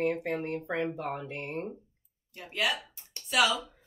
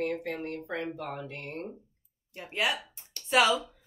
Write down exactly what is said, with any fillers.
and family and friend bonding. Yep, yep. So